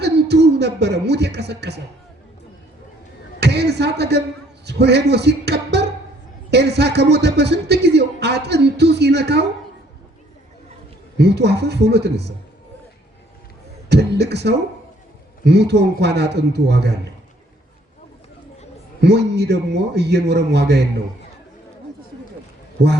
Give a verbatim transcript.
እንቱ ነበር ሙት የቀሰቀሰ ከኤልሳ አጠገብ ሄዶ ሲቀበር ኤልሳ ከሞተ በስንት ጊዜው አጥንቱ ሲነካው ሙቱ አፈፍ ብሎ ተነሳ። ትልቅ ሰው ሙቶ እንኳን አጥንቱ ዋጋ አለው። ሞኝ ደግሞ እየኖረም ዋጋ የለውም።